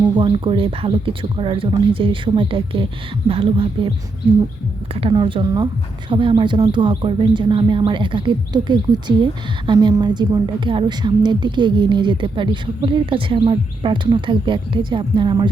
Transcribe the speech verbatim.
Move on করে ভালো কিছু করার জন্য, নিজের সময়টাকে ভালোভাবে কাটানোর জন্য। সবাই আমার জন্য দোয়া করবেন যেন আমি আমার একাকিত্বকে গুছিয়ে আমি আমার জীবনটাকে আরও সামনের দিকে এগিয়ে নিয়ে যেতে পারি। সকলের কাছে আমার প্রার্থনা থাকবে একটাই, যে আপনারা আমার